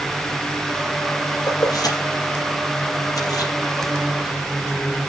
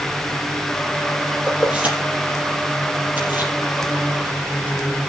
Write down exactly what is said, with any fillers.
(no speech)